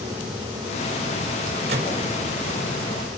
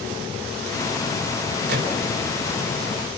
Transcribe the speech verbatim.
(no speech)